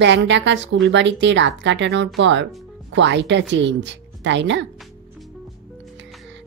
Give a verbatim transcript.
ব্যাংডাকা school বাড়িতে রাত কাটানোর পর কোয়াইট আ চেঞ্জ, তাই না?